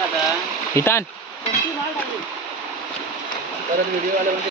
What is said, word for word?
हितान